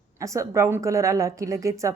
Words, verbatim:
असं brown colour आला की लगेच